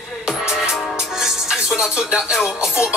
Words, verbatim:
This when I took that L, I thought